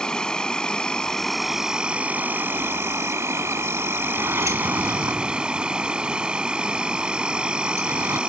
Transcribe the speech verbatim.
(no speech)